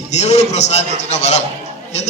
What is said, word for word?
దేవుడు ప్రసాదించిన వరం.